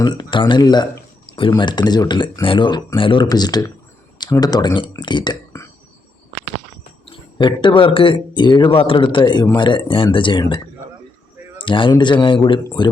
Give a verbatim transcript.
തണലുള്ള ഒരു മരത്തിൻ്റെ ചുവട്ടിൽ നില നിലയുറപ്പിച്ചിട്ട് അങ്ങോട്ട് തുടങ്ങി തീറ്റ. എട്ട് പേർക്ക് ഏഴ് പാത്രം എടുത്ത ഇവന്മാരെ ഞാൻ എന്താ ചെയ്യേണ്ടത്? ഞാനും എൻ്റെ ചങ്ങായും കൂടി ഒരു